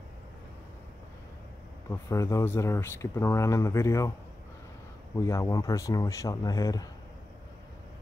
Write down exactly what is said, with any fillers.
But for those that are skipping around in the video, we got one person who was shot in the head.